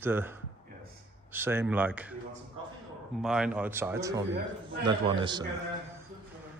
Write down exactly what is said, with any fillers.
The yes. Same like mine outside. Well, that one is. Uh,